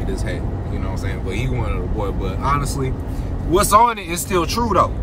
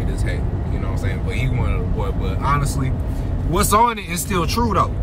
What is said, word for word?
this hat. You know what I'm saying? But he wanted a boy. But honestly, what's on it is still true though.